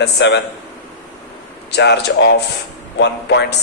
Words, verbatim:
seven, charge of one point